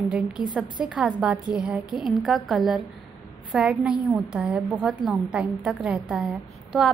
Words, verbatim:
Pendant की सबसे ख़ास बात यह है कि इनका कलर फेड नहीं होता है, बहुत लॉन्ग टाइम तक रहता है। तो आप